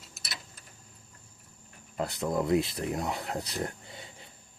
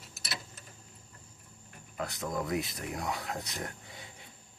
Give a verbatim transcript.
Hasta la vista, you know, that's it.